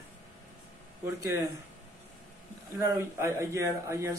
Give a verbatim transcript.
Porque, claro, ayer, ayer